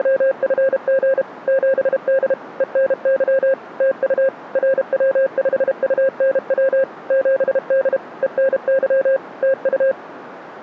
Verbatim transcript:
(no speech)